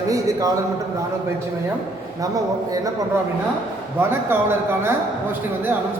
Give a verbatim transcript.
இது காவலர் மற்றும் இராணுவ பயிற்சி மையம். நம்ம என்ன பண்ணுறோம் அப்படின்னா வனக்காவலருக்கான போஸ்டிங் வந்து அனௌன்ஸ்